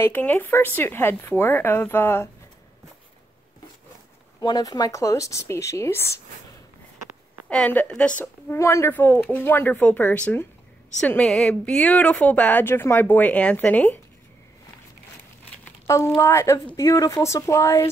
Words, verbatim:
Making a fursuit head for of uh, one of my closed species. And this wonderful, wonderful person sent me a beautiful badge of my boy Anthony. A lot of beautiful supplies.